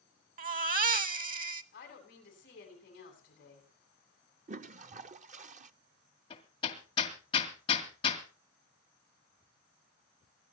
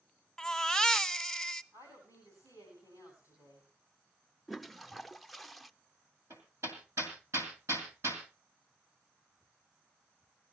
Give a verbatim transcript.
I don't mean to see anything else today.